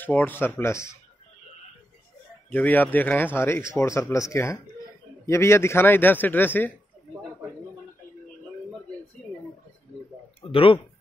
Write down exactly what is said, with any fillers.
Export surplus, जो भी आप देख रहे हैं सारे एक्सपोर्ट सरप्लस के हैं। ये भैया दिखाना इधर से ड्रेस है ध्रुव।